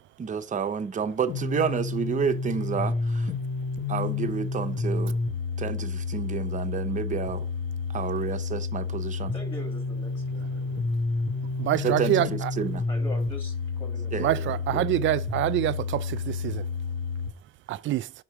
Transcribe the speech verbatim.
Just I won't jump. But to be honest, with the way things are, I'll give it until ten to fifteen games, and then maybe I'll I'll reassess my position. Ten games is the next game. Maestro, actually, ten to fifteen. I, I know. I'm just calling it. Yeah. Maestro, I had you guys. I had you guys for top six this season, at least.